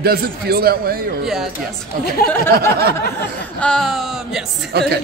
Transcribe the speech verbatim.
Does it feel that way? Or? Yeah, it does. Yes. Okay. um, yes. Okay.